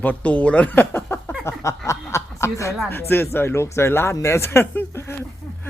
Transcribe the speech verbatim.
พอตูแล้วซื้อซอยล้านซื้อซอยลูกซอยล้านเนี่ย